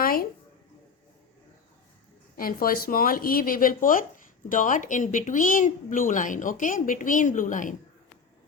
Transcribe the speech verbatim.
and for small e we will put dot in between blue line. Okay, between blue line.